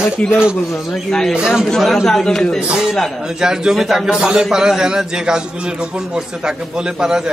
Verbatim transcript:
কিভাবে বলবো আমরা কি যার জমি তাকে বলে পারা যায় না, যে গাছগুলো রোপণ করছে তাকে বলে পারা যায়